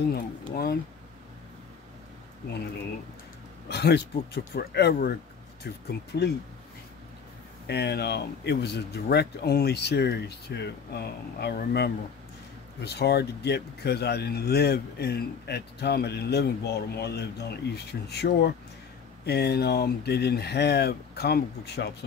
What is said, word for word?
Number one, one of the this book took forever to complete, and um, it was a direct only series too. Um, I remember it was hard to get because I didn't live in at the time. I didn't live in Baltimore. I lived on the Eastern Shore, and um, they didn't have comic book shops